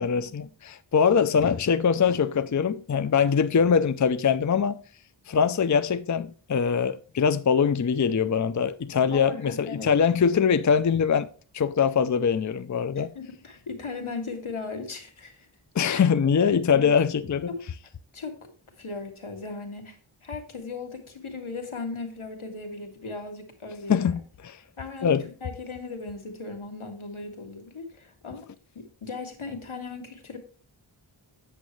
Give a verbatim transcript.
arasında. Bu arada sana şey konusunda çok katılıyorum. Yani ben gidip görmedim tabii kendim ama Fransa gerçekten e, biraz balon gibi geliyor bana da. İtalya mesela Evet. İtalyan kültürünü ve İtalyan dilini ben çok daha fazla beğeniyorum bu arada. İtalyan erkekleri hariç. Niye İtalyan erkekleri? Çok flörtöz yani. Herkes yoldaki biri bile seninle flört edebilir. Birazcık öyleler. Ben biraz Evet. Türk erkeklerine de benzetiyorum ondan dolayı da olabilir. Ama gerçekten İtalyan kültürü